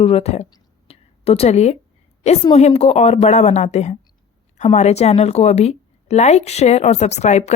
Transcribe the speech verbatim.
ज़रूरत है। तो चलिए इस मुहिम को और बड़ा बनाते हैं। हमारे चैनल को अभी लाइक, शेयर और सब्सक्राइब